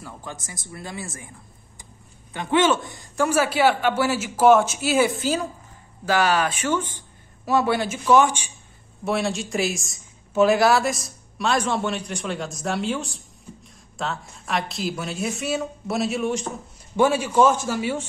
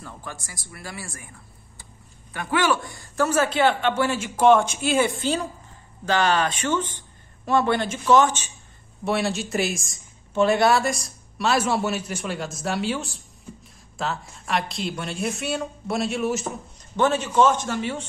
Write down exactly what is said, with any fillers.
Não, quatrocentos gramas da maisena. Tranquilo? Estamos aqui a, a boina de corte e refino da Shoes. Uma boina de corte, boina de três polegadas, mais uma boina de três polegadas da Mills, tá? Aqui boina de refino, boina de lustro, boina de corte da Mills.